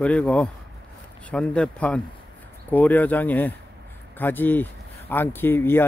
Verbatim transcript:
그리고 현대판 고려장에 가지 않기 위한